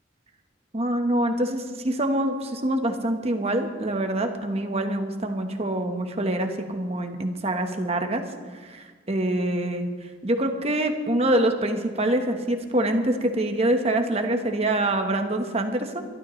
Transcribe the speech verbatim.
Oh, no, entonces sí somos, sí somos bastante igual, la verdad. A mí igual me gusta mucho, mucho leer así como en, en sagas largas. Eh, yo creo que uno de los principales así exponentes que te diría de sagas largas sería Brandon Sanderson.